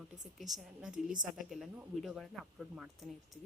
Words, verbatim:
Notification release ಆದಾಗೆಲ್ಲನೂ ವಿಡಿಯೋಗಳನ್ನು upload ಮಾಡ್ತಾನೆ ಇರ್ತೀವಿ.